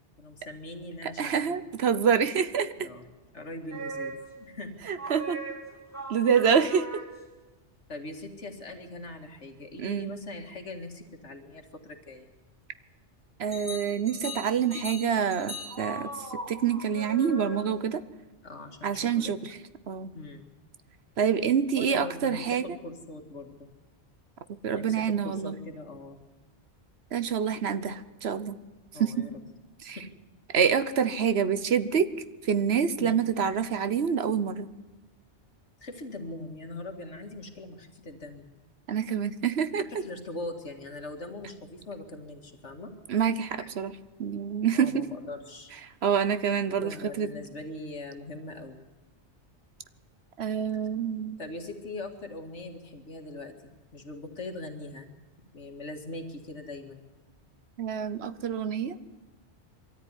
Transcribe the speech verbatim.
كانوا مسميني نانشي. بتهزري؟ اه قرايبي اللزاز. لذيذ أوي. طب يا ستي اسالك انا على حاجه، ايه ايه أمم. مثلا الحاجه اللي نفسك تتعلميها الفتره الجايه؟ آه، نفسي أتعلم حاجة في في التكنيكال، يعني برمجة وكده، اه عشان علشان شغلك. شغل. اه. امم. طيب انتي ايه وانا أكتر نفسي اخد حاجة؟ كورسات برضه. ربنا نفسي اخد يعيننا كورسات والله. كده اه. لا، ان شاء الله احنا قدها ان شاء الله. اه يا رب. ايه اكتر حاجة بتشدك في الناس لما تتعرفي عليهم لأول مرة؟ خفة دمهم، يا نهار ابيض انا عندي مشكله مع خفه الدم. انا كمان. حتى في الارتباط يعني انا لو دمه مش خفيف ما بكملش، فاهمه. معاكي حق بصراحة. اه ما بقدرش. اه، انا كمان برضه في ده فترة. بالنسبه لي مهمه قوي. آم، طب يا ستي ايه اكتر اغنيه بتحبيها دلوقتي مش بتبطلي تغنيها، م- ملازماكي كده دايما؟ آم، اكتر اغنية